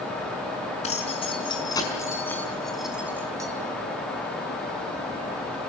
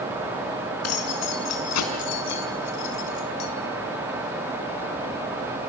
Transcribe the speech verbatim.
(no speech)